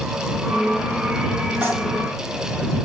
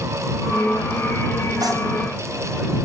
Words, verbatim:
(no speech)